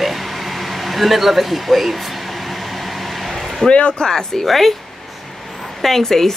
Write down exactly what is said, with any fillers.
in the middle of a heat wave. Real classy, right? Thanks, Ace.